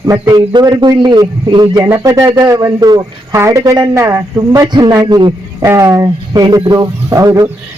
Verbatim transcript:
ಮತ್ತೆ ಇದುವರೆಗೂ ಇಲ್ಲಿ ಈ ಜನಪದದ ಒಂದು ಹಾಡುಗಳನ್ನ ತುಂಬಾ ಚೆನ್ನಾಗಿ ಹೇಳಿದ್ರು ಅವರು.